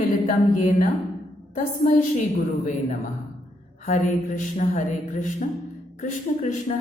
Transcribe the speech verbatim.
मिलितं येन तस्मै श्री गुरुवे नमः। हरे कृष्ण हरे कृष्ण कृष्ण कृष्ण